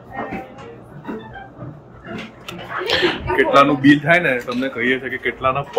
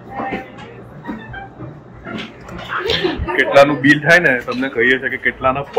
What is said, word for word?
કેટલાનું bill થાય ને તમને કહીએ છીએ કે કેટલાના